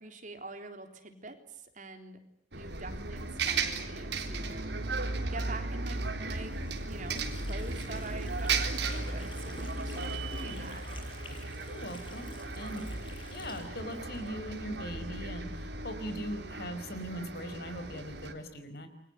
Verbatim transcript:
Appreciate all your little tidbits, and you've definitely inspired me to get back in my, my you know, clothes that I that I appreciate. So thank you so much for doing that. You're welcome. And yeah, good luck to you and your baby, and hope you do have some new inspiration. I hope you have a good rest of your night.